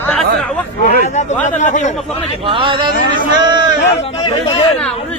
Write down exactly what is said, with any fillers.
اسرع وقت، وهذا الذي هم مطلوب منك.